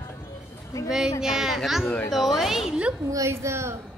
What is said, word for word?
Về nhà ăn tối lúc mười giờ.